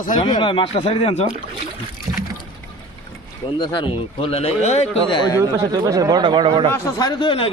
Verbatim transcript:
জানেন ভাই মাছটা ছাড়ি দেন তো কোন দা স্যার খোলা নাই ওই ওই পাশে ওই পাশে বড়টা বড়টা বড়টা মাছটা ছাড়ি দেন না